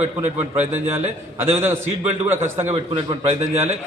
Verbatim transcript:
పెట్టుకునేటువంటి ప్రయత్నం చేయాలి. అదేవిధంగా సీట్ బెల్ట్ కూడా ఖచ్చితంగా పెట్టుకునేటువంటి ప్రయత్నం చేయాలి.